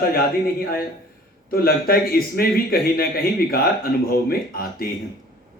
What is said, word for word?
याद ही नहीं आया। तो लगता है कि इसमें भी कहीं ना कहीं विकार अनुभव में आते हैं।